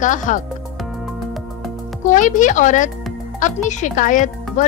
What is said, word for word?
का हक। कोई भी औरत अपनी शिकायत व